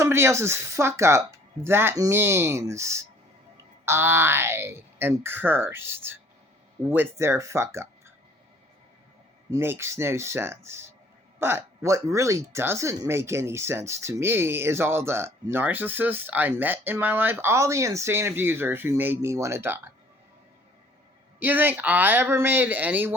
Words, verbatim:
somebody else's fuck up, that means I am cursed with their fuck up. Makes no sense. But what really doesn't make any sense to me is all the narcissists I met in my life, all the insane abusers who made me want to die. You think I ever made anyone